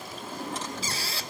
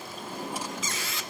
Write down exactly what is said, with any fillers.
(no speech)